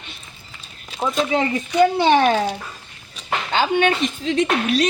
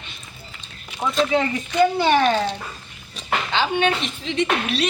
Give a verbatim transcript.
কত টাকা কিস্তি নেন? আপনার কিস্তি দিতে ভুলে